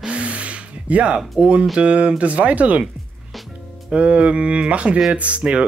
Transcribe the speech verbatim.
Ja, und äh, des Weiteren ähm, machen wir jetzt... Nee,